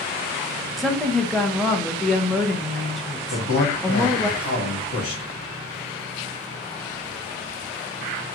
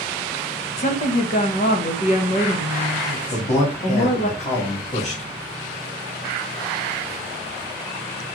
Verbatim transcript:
Something had gone wrong with the unloading line. The blunt, or more like column pushed.